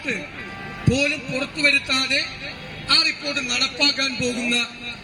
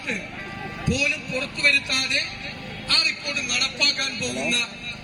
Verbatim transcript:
പോലും പുറത്തുവരുത്താതെ ആ റിപ്പോർട്ട് നടപ്പാക്കാൻ പോകുന്ന